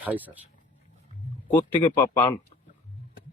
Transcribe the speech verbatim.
খাই স্যার। কোত্থেকে পান?